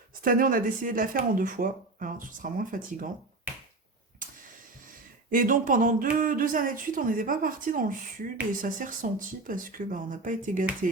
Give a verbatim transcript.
Cette année, on a décidé de la faire en deux fois. Hein, ce sera moins fatigant. Et donc, pendant deux, deux années de suite, on n'était pas parti dans le sud. Et ça s'est ressenti parce que bah, on n'a pas été gâtés.